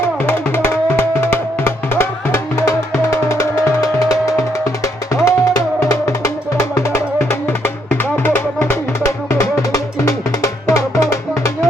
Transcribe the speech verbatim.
(no speech)